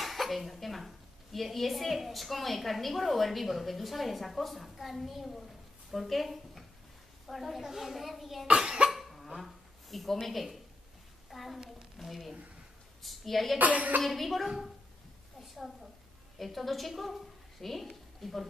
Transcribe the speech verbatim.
Venga, ¿qué más? ¿Y, y ese cómo es? ¿Carnívoro o herbívoro? Que tú sabes esas cosas. Carnívoro. ¿Por qué? Porque tiene dientes. Ah, ¿y come qué? Carne. Muy bien. ¿Y hay aquí algún herbívoro? Es todo. ¿Es todo, chico? ¿Sí? ¿Y por qué?